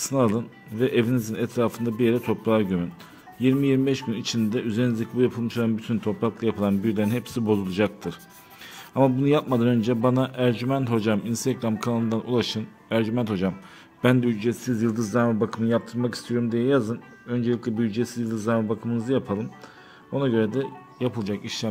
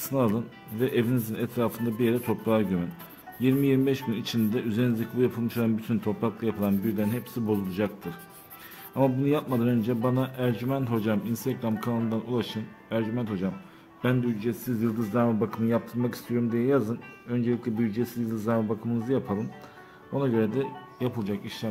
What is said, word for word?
alın ve evinizin etrafında bir yere toprağa gömün. yirmi yirmi beş gün içinde üzerinizdeki bu yapılmış olan bütün toprakla yapılan büyülerin hepsi bozulacaktır. Ama bunu yapmadan önce bana Ercüment Hocam Instagram kanalından ulaşın. Ercüment Hocam, ben de ücretsiz yıldızlama bakımı yaptırmak istiyorum diye yazın. Öncelikle bir ücretsiz yıldızlama bakımınızı yapalım. Ona göre de yapılacak işlem